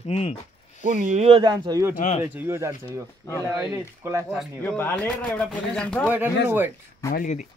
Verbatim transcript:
कुन यो जान्छ यो ठिक रहेछ यो जान्छ यो यसलाई अहिले क्लास चार्ने यो भाले र एउटा पोथी जान्छ वेट अनि वेट मैले